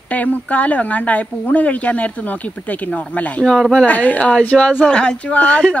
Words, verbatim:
എട്ടേ മുക്കാലും എങ്ങാണ്ടായപ്പോ ഊണ് കഴിക്കാൻ നേരത്ത് നോക്കിയപ്പോഴത്തേക്ക് നോർമലായി നോർമലായി ആശ്വാസം ആശ്വാസം